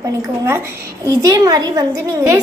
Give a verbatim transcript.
பண்ணிக்கோங்க. இதே மாதிரி வந்து நீங்க